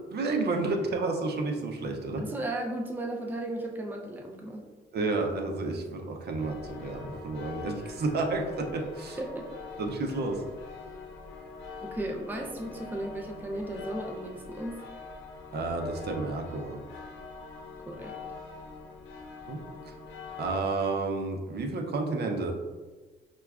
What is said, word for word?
beim dritten Teil warst du schon nicht so schlecht, oder? Also, ja, gut, zu meiner Verteidigung, ich habe kein Mathe-Lehramt gemacht. Ja, also ich will auch keine Mathe lernen, ehrlich gesagt. Dann schieß los. Okay, weißt du zufällig, welcher Planet der Sonne am nächsten ist? Ah, das ist der Merkur. Korrekt. Hm. Ähm, wie viele Kontinente